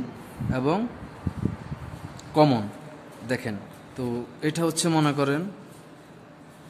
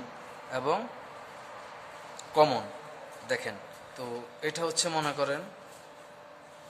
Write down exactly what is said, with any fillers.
এবং কমন দেখেন। তো এটা হচ্ছে মনে করেন